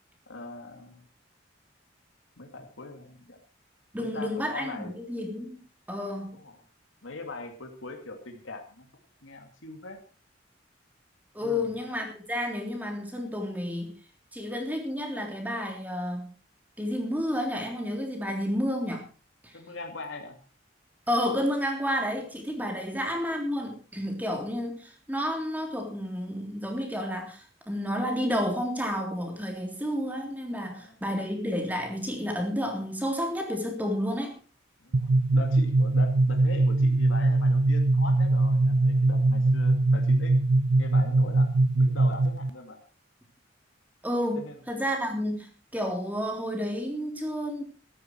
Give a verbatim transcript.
Ờ, mấy bài cuối nhỉ? Chúng Đừng ta đừng có bắt tháng anh một này. cái gì nữa. Ờ. Đúng rồi. Mấy cái bài cuối cuối kiểu tình cảm nghe siêu phết. Ừ, Ừm. nhưng mà thực ra nếu như mà Sơn Tùng thì chị vẫn thích nhất là cái bài ờ, cái gì mưa ấy nhỉ, em có nhớ cái gì bài gì mưa không nhỉ? Cơn mưa ngang qua ai ạ? Ờ, cơn mưa ngang qua đấy, chị thích bài đấy dã man luôn. Kiểu như nó nó thuộc giống như kiểu là nó là đi đầu phong trào của thời ngày xưa ấy, nên là bài đấy để lại với chị là ấn tượng sâu sắc nhất về Sơn Tùng luôn ấy. Đợt chị của đợt đợt thế hệ của chị thì bài ấy là bài đầu tiên hot nhất rồi. Em thấy cái đợt ngày xưa là chín ích cái bài ấy nổi lắm, đứng đầu bảng xếp hạng cơ mà. Ừ, Thế nên thật ra là kiểu ờ, hồi đấy chưa